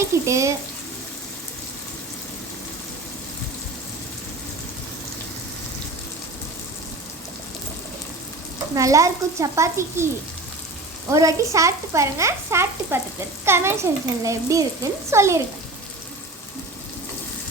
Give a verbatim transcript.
வதக்கிட்டு நல்லாயிருக்கும் சப்பாத்திக்கு. ஒரு வாட்டி சாப்பிட்டு பாருங்கள். சாப்பிட்டு பார்த்துட்டு கமெண்ட் செக்ஷனில் எப்படி இருக்குன்னு சொல்லிடுங்க.